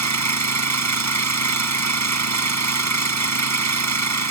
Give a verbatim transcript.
(no speech)